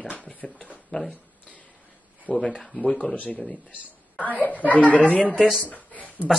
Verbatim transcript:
Perfecto, ¿vale? Pues venga, voy con los ingredientes. De ingredientes